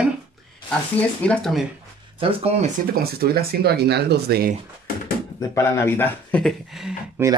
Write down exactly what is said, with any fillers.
Bueno, así es. Mira, hasta me... ¿Sabes cómo me siento? Como si estuviera haciendo aguinaldos de, de para Navidad. Mira.